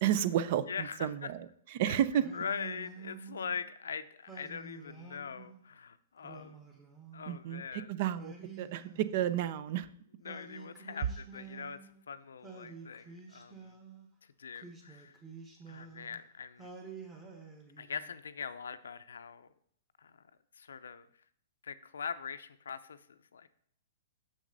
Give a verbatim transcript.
as well in Yeah. some way. Right, it's like, I I don't even know. Pariram, Um, oh Mhm, pick a man. vowel, pick a pick a Hare noun. No idea Hare what's happening, but, you know, it's a Krishna, fun little, like, Hare thing, um, Krishna, to do. Krishna Oh, Krishna, man, I'm Hare I guess I'm Hare. thinking a lot about how, uh, sort of the collaboration process is, like